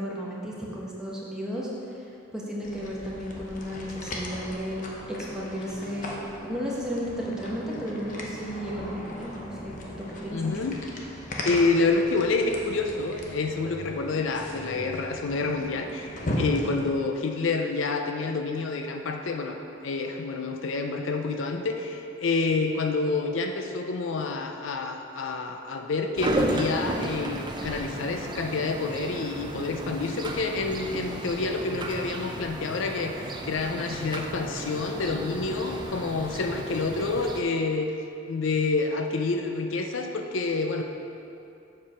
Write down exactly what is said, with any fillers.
armamentístico de Estados Unidos, pues tiene que ver también con una necesidad de expandirse, no necesariamente territorialmente, pero incluso sí económicamente. No sé lo que piensas. Uh-huh. Eh, la verdad es que igual es, es curioso, eh, según lo que recuerdo de la, de la guerra, la Segunda Guerra Mundial, eh, cuando Hitler ya tenía el dominio de gran parte, bueno, eh, bueno me gustaría embarcar un poquito antes, eh, cuando ya empezó como a, a, a, a ver que podía eh, canalizar esa cantidad de poder y poder expandirse, porque en, en teoría lo primero que habíamos planteado era que era una necesidad de expansión, de dominio, como ser más que el otro, eh, de adquirir riquezas, porque, bueno,